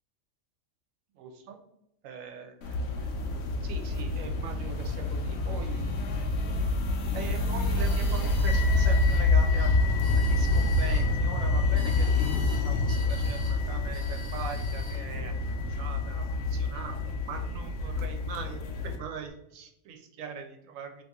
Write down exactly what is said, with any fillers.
Non so. Eh, sì, sì, eh, immagino che sia così. Poi eh, con le mie famiglie sono sempre legate a- agli scompensi. Ora va bene che lì la musica c'è una camera iperbarica che è appoggiata, condizionata, ma non vorrei mai, mai rischiare di trovarmi